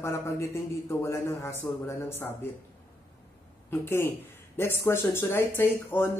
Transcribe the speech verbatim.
Para pagdating dito, wala nang hassle, wala nang sabit. Okay. Next question. Should I take on